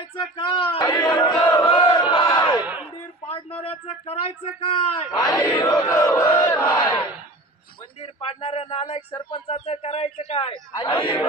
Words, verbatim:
मंदिर पाडणाऱ्याचं करायचं काय? मंदिर पाडणाऱ्या नालायक सरपंचाचं करायचं काय?